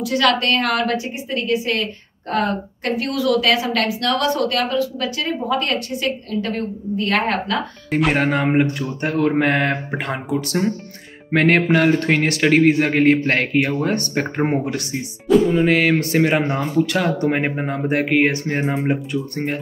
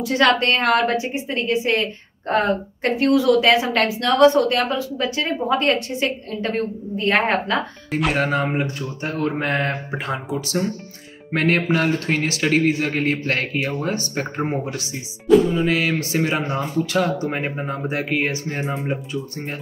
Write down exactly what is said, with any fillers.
पूछे जाते हैं और बच्चे किस तरीके से कंफ्यूज uh, होते हैं, समटाइम्स नर्वस होते हैं, पर उस बच्चे ने बहुत ही अच्छे से इंटरव्यू दिया है अपना। मेरा नाम लवजोत है और मैं पठानकोट से हूँ। मैंने अपना लिथुआनिया स्टडी वीज़ा के लिए अप्लाई किया हुआ है, स्पेक्ट्रम ओवरसीज। उन्होंने मुझसे मेरा नाम पूछा तो मैंने अपना नाम बताया कि यस मेरा नाम लवजोत सिंह है।